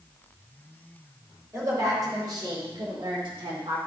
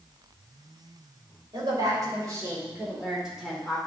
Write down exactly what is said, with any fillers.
He'll go back to the machine. He couldn't learn to tend